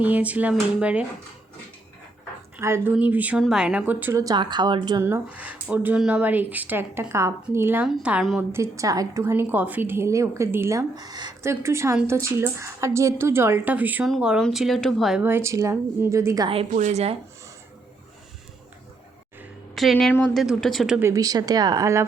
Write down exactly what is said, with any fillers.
নিয়েছিলাম এইবারে। আর দুনি ভীষণ বায়না করছিল চা খাওয়ার জন্য, ওর জন্য আবার এক্সট্রা একটা কাপ নিলাম, তার মধ্যে চা একটুখানি কফি ঢেলে ওকে দিলাম, তো একটু শান্ত ছিল। আর যেহেতু জলটা ভীষণ গরম ছিল একটু ভয় ভয় ছিলাম যদি গায়ে পড়ে যায়। ট্রেনের মধ্যে দুটো ছোট বেবির সাথে আলাপ